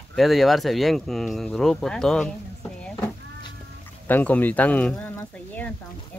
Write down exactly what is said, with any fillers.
Debe de llevarse bien con el grupo, ah, todo. Sí, sí. Están como están. No, no se llevan,